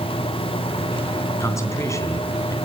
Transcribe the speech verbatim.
Concentration